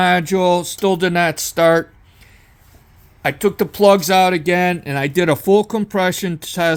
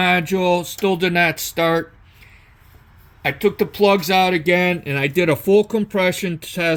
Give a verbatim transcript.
module, still did not start. I took the plugs out again and I did a full compression test